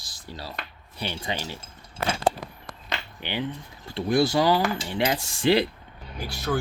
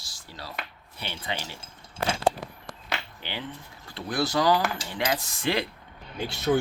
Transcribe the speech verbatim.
you know, hand tighten it. And put the wheels on, and that's it. Make sure